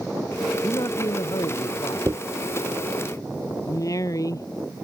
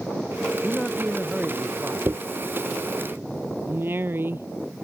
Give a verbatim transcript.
Do not be in a hurry to be fine. Mary.